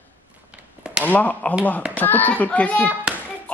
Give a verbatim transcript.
Allah Allah çatır çutur kesiyor.